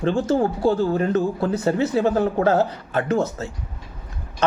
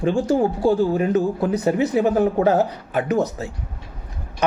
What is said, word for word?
ప్రభుత్వం ఒప్పుకోదు. రెండు, కొన్ని సర్వీస్ నిబంధనలు కూడా అడ్డు వస్తాయి.